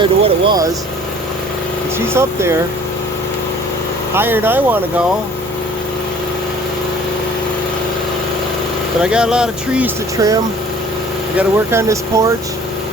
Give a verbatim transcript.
to what it was. She's up there higher than I want to go, but I got a lot of trees to trim. I got to work on this porch.